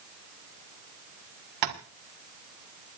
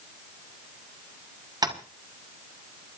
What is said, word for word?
(no speech)